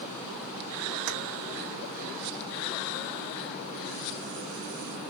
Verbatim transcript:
(no speech)